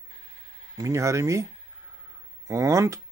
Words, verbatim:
Mini-H D M I und